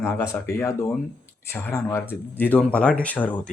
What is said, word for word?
Nagasaki या दोन शहरांवर जी दोन बलाढ्य शहर होती